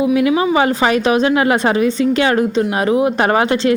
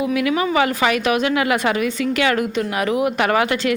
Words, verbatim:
Minimum వాళ్ళు five thousand అలా సర్వీసింగ్కే అడుగుతున్నారు. తర్వాత చేసి